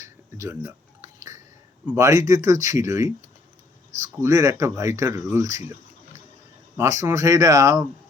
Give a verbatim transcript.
জন্য। বাড়িতে তো ছিলই, স্কুলের একটা ভাইটার রোল ছিল। মাস্টারমশাইরা